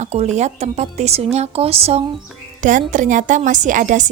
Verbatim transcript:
Aku lihat tempat tisunya kosong dan ternyata masih ada